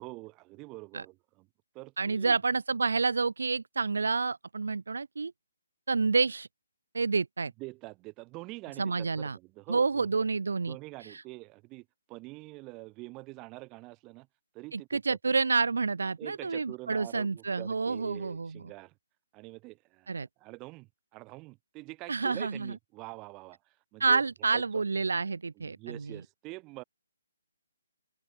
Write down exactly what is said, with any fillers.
हो, अगदी अ, बरोबर. तर आणि जर ती आपण असं पाहायला जाऊ, की एक चांगला आपण म्हणतो ना, की संदेश ते देतायत. देतात, देतात. दोन्ही गाणी देतात बरं समाजाला. का. हो, हो, हो. दोन्ही दोन्ही, दोन्ही. दोन्ही गाणी. ते अगदी फनी वेमध्ये जाणारं गाणं असलं ना, तरी ते "इक्क देतातच. चतुर नार" म्हणत आहात ना "एक तुम्ही चतुर नार मुख पडोसनचं. हो, हो, हो, करके हो, हो. शिंगार" आणि मग ते अ, खरंच. अडधम, अडधम ते जे काही केलंय त्यांनी वाह, वाह, वाह, वाह! म्हणजे ताल ताल बोललेला आहे तिथे येस, त्यांनी. येस. ते म